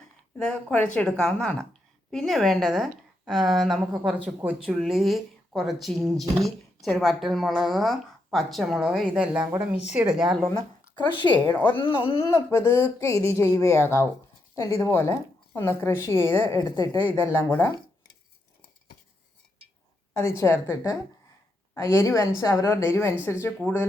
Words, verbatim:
ഇത് കുഴച്ചെടുക്കാവുന്നതാണ്. പിന്നെ വേണ്ടത് നമുക്ക് കുറച്ച് കൊച്ചുള്ളി, കുറച്ച് ഇഞ്ചി, ചെറു വറ്റൽമുളക്, പച്ചമുളക് ഇതെല്ലാം കൂടെ മിക്സിയുടെ ജാറിലൊന്ന് ക്രഷ് ചെയ്യണം. ഒന്ന് ഒന്ന് പതുക്കെ ഇത് ചെയ്യുകയാകാവൂ. എന്നിട്ട് ഇതുപോലെ ഒന്ന് ക്രഷ് ചെയ്ത് എടുത്തിട്ട് ഇതെല്ലാം കൂടെ അത് ചേർത്തിട്ട് എരിവനുസരിച്ച് അവരവരുടെ എരിവനുസരിച്ച് കൂടുതൽ